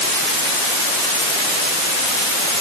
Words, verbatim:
(no speech)